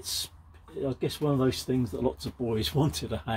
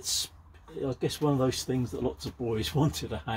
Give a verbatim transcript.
it's, I guess, one of those things that lots of boys wanted to have.